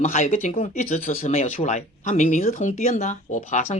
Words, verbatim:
我们还有个监控一直迟迟没有出来，他明明是通电的，我爬上